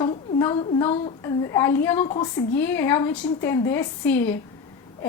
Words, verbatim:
Não, não, ali eu não consegui realmente entender se